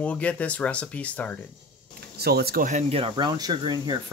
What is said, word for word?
We'll get this recipe started. So let's go ahead and get our brown sugar in here first.